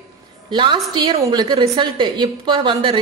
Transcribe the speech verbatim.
last year உங்களுக்கு result இப்ப வந்த